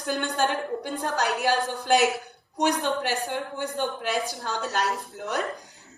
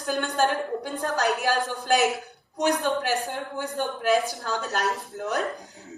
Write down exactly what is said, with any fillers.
film is that it opens up ideas of like who is the oppressor, who is the oppressed, and how the lines blur.